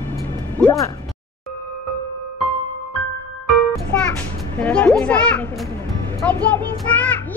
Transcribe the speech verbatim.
Bisa nggak? Bisa. Tidak bisa. Aja bisa.